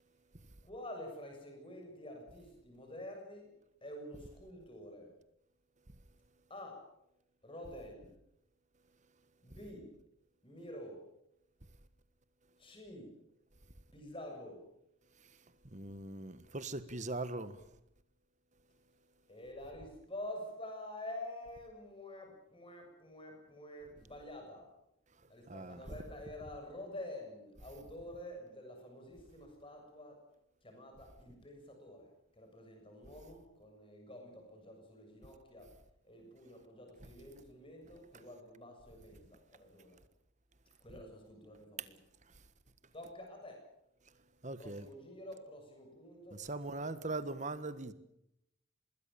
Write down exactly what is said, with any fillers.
Quale fra i seguenti artisti moderni è uno scultore? A. Rodin, B. Miro, C. Pissarro. Mm, forse Pissarro. E la risposta è sbagliata. La risposta ah. corretta era Rodin, autore della famosissima statua chiamata Il Pensatore, che rappresenta un uomo con il gomito appoggiato sulle ginocchia e il pugno appoggiato sul mento, sul mento che guarda in basso e pensa. Quella è la sua scultura più famosa. Tocca a te. Ok. Prossimo giro, prossimo punto. Facciamo un'altra domanda di